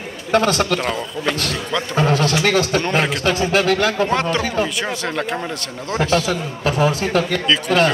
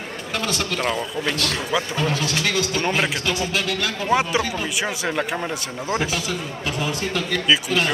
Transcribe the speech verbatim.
Trabajó veinticuatro años. Un hombre que tuvo cuatro comisiones en la Cámara de Senadores y cumplió